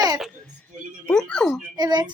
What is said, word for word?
Evet. Bu mu? Evet.